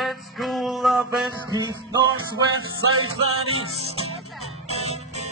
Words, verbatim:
At school of west, east, north, west, south, and east.